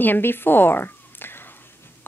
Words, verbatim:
him before.